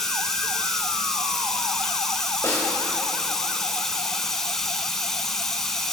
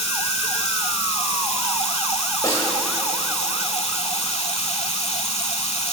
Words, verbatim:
(no speech)